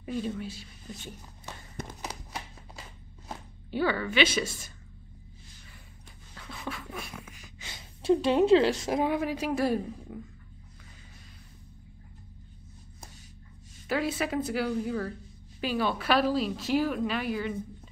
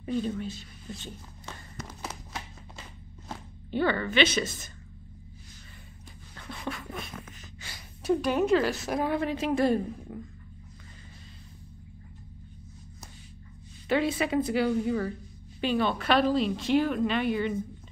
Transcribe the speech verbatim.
What are you doing, Maisie? Let's see. You are vicious. Too dangerous. I don't have anything to... thirty seconds ago, you were being all cuddly and cute, and now you're